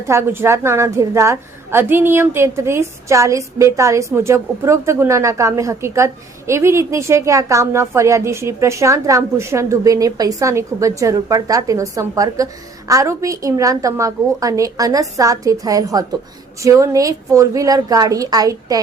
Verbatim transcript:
તથા ગુજરાત નાણાં ધીરદાર અધિનિયમ તેત્રીસ ચાલીસ બેતાલીસ મુજબ ઉપરોક્ત ગુનાના કામે હકીકત એવી રીતની છે કે આ કામના ફરિયાદી શ્રી પ્રશાંત રામભૂષણ દુબેને પૈસાની ખૂબ જ જરૂર પડતા તેનો સંપર્ક આરોપી ઇમરાન તમાકુ અને અનસ સાથે થયેલ હતો, જેઓને ફોર વ્હીલર ગાડી આઈ ટેન